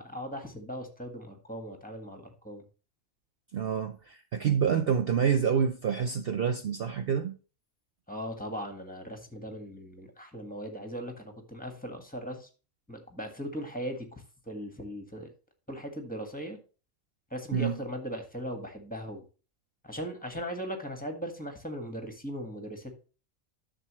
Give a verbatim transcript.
اقعد احسب بقى واستخدم ارقام واتعامل مع الارقام. اه، اكيد بقى انت متميز قوي في حصة الرسم، صح كده؟ اه طبعا، انا الرسم ده من من من احلى المواد. عايز اقول لك انا كنت مقفل اصلا الرسم، ب- بقفله طول حياتي، ك- في ال... في, ال... في طول حياتي الدراسيه. الرسم دي امم. اكتر ماده بقفلها وبحبها و... عشان عشان عايز اقول لك انا ساعات برسم احسن من المدرسين والمدرسات.